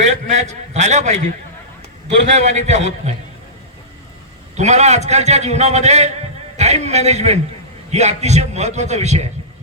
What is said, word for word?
वेळेत मॅच झाल्या पाहिजे, दुर्दैवाने त्या होत नाही. तुम्हाला आजकालच्या जीवनामध्ये टाइम मॅनेजमेंट ही अतिशय महत्वाचा विषय आहे.